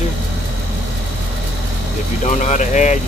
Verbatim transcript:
If you don't know how to add,